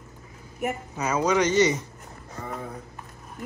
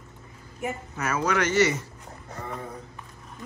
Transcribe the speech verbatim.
Yep. Now, what are you? Uh,